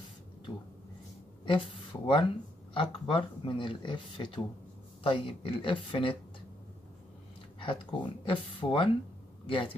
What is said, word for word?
تو، اف واحد اكبر من الاف اتنين. طيب الاف نت هتكون اف واحد جهة